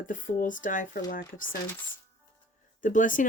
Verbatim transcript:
Let the fools die for lack of sense. The blessing